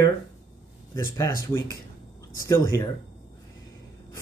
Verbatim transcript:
This past week, still here,